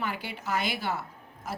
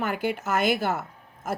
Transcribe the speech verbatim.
market आएगा